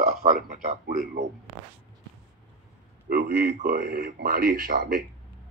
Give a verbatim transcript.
a fale mata pour le l'homme. Oui, que Marie est charmée.